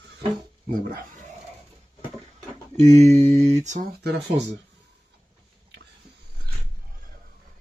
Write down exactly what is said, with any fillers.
Dobra. I co? Terafozy.